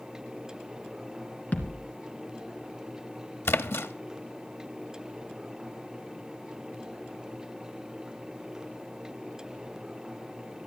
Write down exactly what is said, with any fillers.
(no speech)